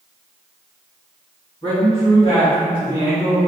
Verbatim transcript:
Written through vacuum to the angle of